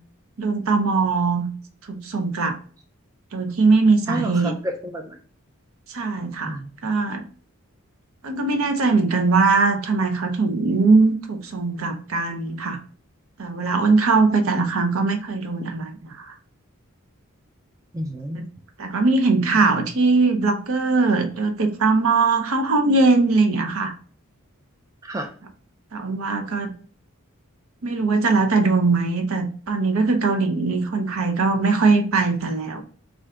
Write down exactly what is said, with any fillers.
โดนตม.ถูกส่งกลับ โดยที่ไม่มีสาเหตุเกิดขึ้นบ่อยๆใช่ค่ะ ก็ก็ไม่แน่ใจเหมือนกันว่าทำไมเขาถึงถูกส่งกลับกันค่ะ แต่เวลาอ้นเข้าไปแต่ละครั้งก็ไม่เคยโดนอะไรนะคะแต่ก็มีเห็นข่าวที่บล็อกเกอร์โดนติดตม.เข้าห้องเย็นอะไรอย่างเงี้ยค่ะ ค่ะ แต่ว่าก็ไม่รู้ว่าจะแล้วแต่ดวงไหม แต่ตอนนี้ก็คือเกาหลีคนไทยก็ไม่ค่อยไปกันแล้ว